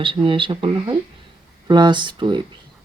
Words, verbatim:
পাশে নিয়ে আসা করলে হয় প্লাস টু এবি।